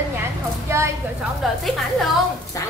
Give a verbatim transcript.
Nhà anh Hùng chơi rồi soạn đồ tiếp ảnh luôn. Sẵn